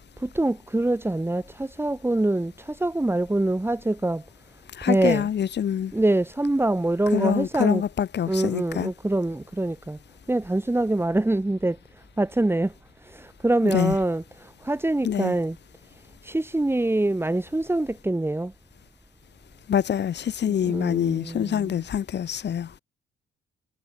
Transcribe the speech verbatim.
보통 그러지 않나요? 차 사고는 차 사고 말고는 화재가 하게요. 네, 요즘 네 선박 뭐 이런 그런, 거 해상 그런 것밖에 없으니까. 음, 음, 그럼 그러니까 그냥 단순하게 말했는데 맞췄네요. 그러면 네. 화재니까 네. 시신이 많이 손상됐겠네요. 맞아요. 시신이 음. 많이 손상된 상태였어요.